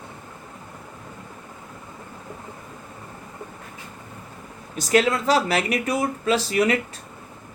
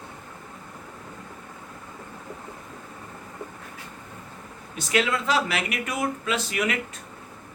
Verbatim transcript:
scale में था magnitude plus unit